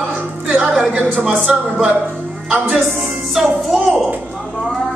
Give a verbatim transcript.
I gotta get into my sermon, but I'm just so full.